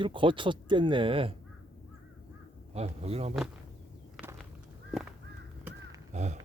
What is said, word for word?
이걸 거쳤겠네. 아, 여기를 한번. 아.